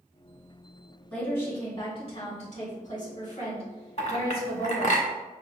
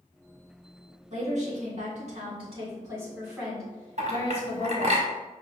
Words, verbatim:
Later, she came back to town to take the place of her friend, Mary Svoboda,